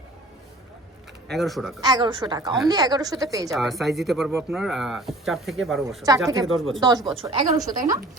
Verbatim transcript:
এগারোশো টাকা এগারোশো টাকা অনলি এগারোশো তে পেয়ে যাবেন। আর সাইজ দিতে পারবো আপনার চার থেকে বারো বছর, চার থেকে দশ বছর, দশ বছর এগারোশো, তাই না?